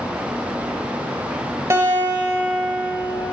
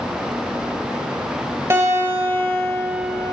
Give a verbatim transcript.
(no speech)